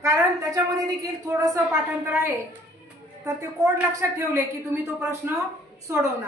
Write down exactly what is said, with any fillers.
कारण त्याच्यामध्ये देखील थोडंसं पाठांतर आहे, तर ते कोड लक्षात ठेवले की तुम्ही तो प्रश्न सोडवणार.